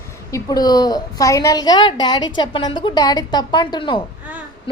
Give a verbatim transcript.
ఇప్పుడు ఫైనల్గా daddy చెప్పనందుకు daddy తప్ప అంటున్నావు.